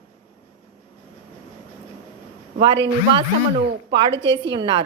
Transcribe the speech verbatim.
వారి నివాసమును పాడు చేసి ఉన్నారు.